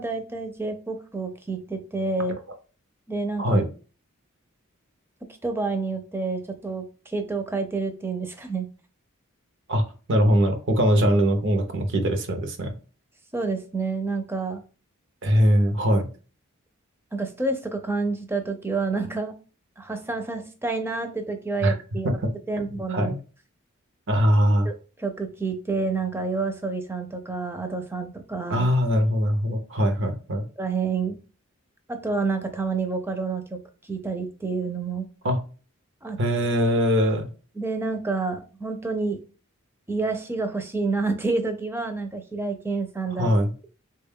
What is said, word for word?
だいたい J-ポップ を聴いてて、で、なんか、はい。時と場合によってちょっと系統を変えてるっていうんですかね。あ、なるほどなるほど。他のジャンルの音楽も聴いたりするんですね。そうですね。なんか、えー、はい。なんかストレスとか感じたときは、なんか発散させたいなってときは、やっぱりアップテンポはい。のあ曲聴いて、なんか 夜遊びさんとか、Ado さんとあ、か、ああ、なるほどなるほど。はいはいはい。らへん、あとはなんかたまにボカロの曲聴いたりっていうのもあ、あっえー、で、なんか本当に癒しが欲しいなっていうときは、なんか平井堅さんだっはい。